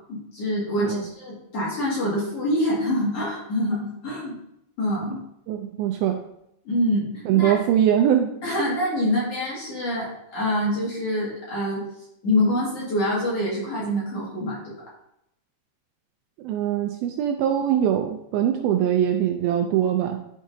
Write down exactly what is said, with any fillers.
只我只是打算是我的副业呢。嗯。嗯，不错。嗯，很多副业。那那你那边是，呃，就是，呃，你们公司主要做的也是跨境的客户嘛，对吧？嗯，其实都有，本土的也比较多吧。